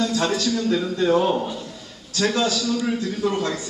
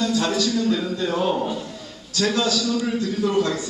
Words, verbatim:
잘해주시면 되는데요. 제가 신호를 드리도록 하겠습니다.